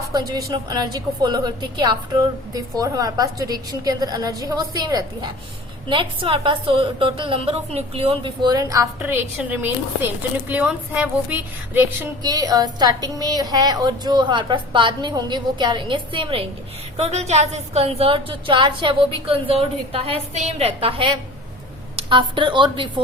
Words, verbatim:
Conservation of energy को follow करती है कि आफ्टर और बिफोर हमारे पास जो रिएक्शन के अंदर एनर्जी है वो सेम रहती है। नेक्स्ट हमारे पास total number of nucleon before and after reaction remain same. जो न्यूक्लियंस हैं वो भी रिएक्शन के स्टार्टिंग में है और जो हमारे पास बाद में होंगे वो क्या रहेंगे, सेम रहेंगे। टोटल चार्ज इज कंजर्व्ड, जो चार्ज है वो भी कंजर्व्ड रहता है, सेम रहता है आफ्टर और बिफोर